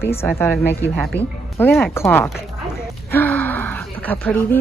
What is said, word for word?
So I thought it'd make you happy. Look at that clock. Look how pretty these